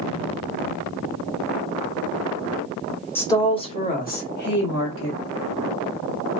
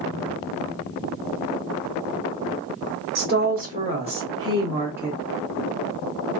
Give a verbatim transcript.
Stalls for us, Haymarket.